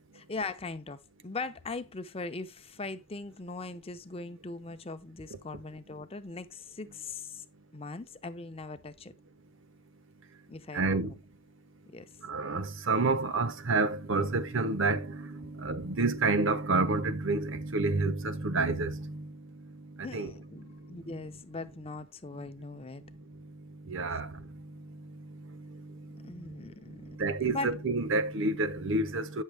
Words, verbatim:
Yeah, kind of. But I prefer if I think no, I'm just going too much of this carbonated water. Next six months, I will never touch it. If I remember. And Yes. uh, some of us have perception that uh, this kind of carbonated drinks actually helps us to digest. I think, Yes, but not so. I know it. yeah, Mm, that is but the thing that lead, leads us to